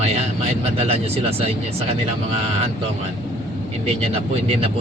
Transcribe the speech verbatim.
may, may madala nyo sila sa, inyo, sa kanilang mga hantungan, hindi, niya na po, hindi na po